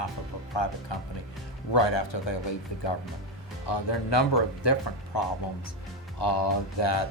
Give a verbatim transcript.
of a private company right after they leave the government. Uh, there are a number of different problems uh, that